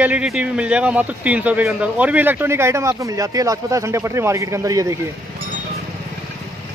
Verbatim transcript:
LED TV मिल जाएगा मात्र तीन सौ रुपये के अंदर। और भी इलेक्ट्रॉनिक आइटम आपको मिल जाती है लाजपत संडे पटरी मार्केट के अंदर। ये देखिए